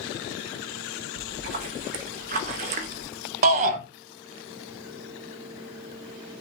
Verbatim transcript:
(no speech)